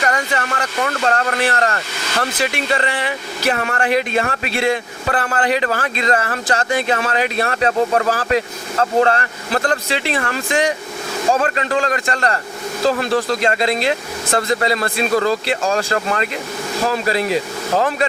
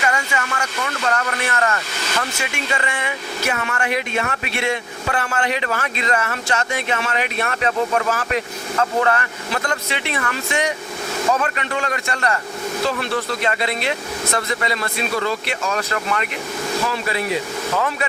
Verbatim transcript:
कारण से हमारा काउंट बराबर नहीं आ रहा है। हम सेटिंग कर रहे हैं कि हमारा हेड यहाँ पे गिरे, पर हमारा हेड वहाँ गिर रहा है। हम चाहते हैं कि हमारा हेड यहाँ पे अप हो, पर वहाँ पे अप हो रहा है। मतलब सेटिंग हमसे ओवर कंट्रोल अगर चल रहा है तो हम दोस्तों क्या करेंगे, सबसे पहले मशीन को रोक के ऑल स्टॉप मार के होम करेंगे। होम कर